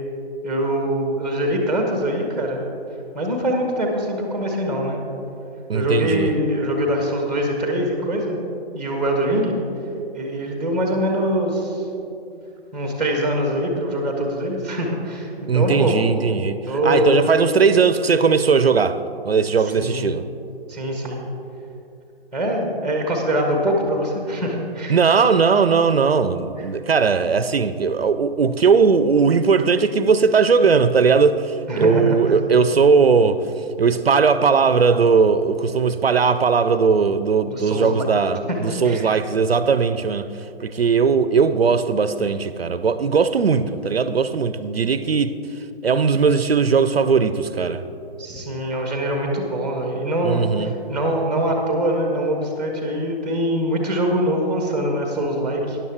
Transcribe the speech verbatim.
Eu, eu zerei tantos aí, cara. Mas não faz muito tempo assim que eu comecei não, né? Eu Entendi. joguei, eu joguei Dark Souls dois e três e coisa. E o Elden Ring, ele deu mais ou menos uns três anos aí pra eu jogar todos eles. Então, Entendi, pô, entendi. Ah, então já tô... faz uns três anos que você começou a jogar esses jogos desse Sim, estilo. sim, sim. É, é considerado pouco pra você? Não, não, não, não. Cara, é assim, o, o que eu, o importante é que você tá jogando, tá ligado? Eu, eu, eu sou. Eu espalho a palavra do. Eu costumo espalhar a palavra do, do- Do dos jogos Souls-like. da, dos Souls Likes, exatamente, mano. Porque eu, eu gosto bastante, cara. Go- E gosto muito, tá ligado? Gosto muito. Diria que é um dos meus estilos de jogos favoritos, cara. Sim, é um gênero muito bom, né? E não, Uhum. não, não à toa, né? Não obstante aí, tem muito jogo novo lançando, né? Souls-like.